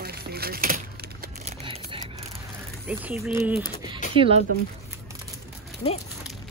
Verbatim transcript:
They T V. She loves them. Mitts.